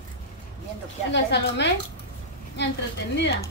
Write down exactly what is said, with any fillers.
Viendo qué hacer. La Salomé, entretenida.